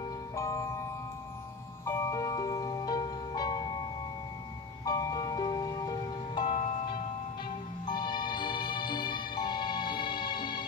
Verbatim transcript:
(no speech)